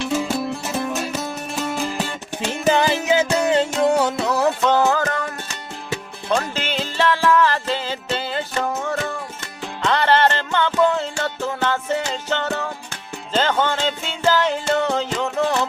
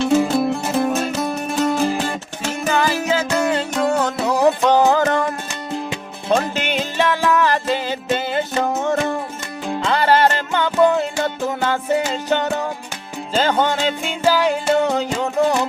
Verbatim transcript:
Hidayate uniform, Hondilla de de shorom, Arar ma boy no tunase shorom, Zehore fidailo uniform.